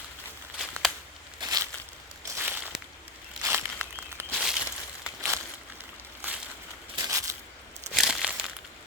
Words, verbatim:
(no speech)